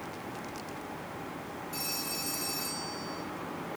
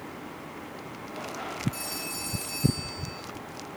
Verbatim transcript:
(no speech)